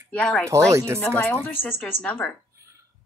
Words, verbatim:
Yeah, right. Totally like you disgusting. Know my older sister's number.